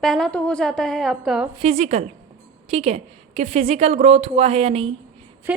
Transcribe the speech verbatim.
पहला तो हो जाता है आपका फिज़िकल, ठीक है, कि फ़िज़िकल ग्रोथ हुआ है या नहीं। फिर